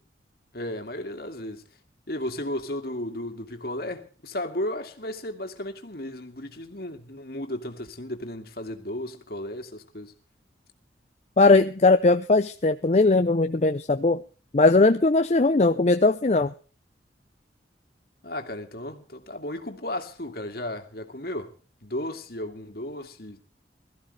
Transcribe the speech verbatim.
É, a maioria das vezes. E aí, você gostou do, do, do picolé? O sabor eu acho que vai ser basicamente o mesmo. O Buritis não, não muda tanto assim, dependendo de fazer doce, picolé, essas coisas. Para, cara, pior que faz tempo, nem lembro muito bem do sabor. Mas eu lembro que eu não achei ruim, não. Comi até o final. Ah, cara, então, então tá bom. E cupuaçu, cara, já, já comeu? Doce, algum doce?